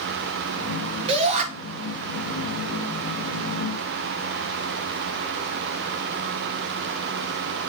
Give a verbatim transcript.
(no speech)